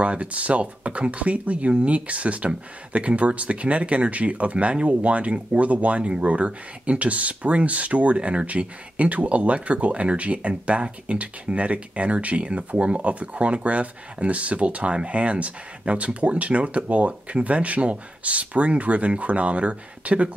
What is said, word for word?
drive itself a completely unique system that converts the kinetic energy of manual winding or the winding rotor into spring-stored energy, into electrical energy, and back into kinetic energy in the form of the chronograph and the civil time hands. Now, it's important to note that while a conventional spring-driven chronometer typically